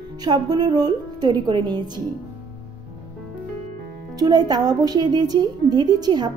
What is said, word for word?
সবগুলো রোল তৈরি করে নিয়েছি। চুলায় তাওয়া বসিয়ে দিয়েছি, দিয়ে দিচ্ছি হাফ